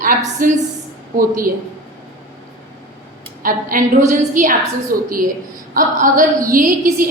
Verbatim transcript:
Absence होती है, androgens की एब्सेंस होती है। अब अगर ये किसी